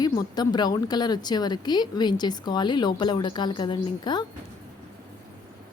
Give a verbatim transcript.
మొత్తం brown colour వచ్చే వరకు వేయించేసుకోవాలి, లోపల ఉడకాలి కదండి. ఇంకా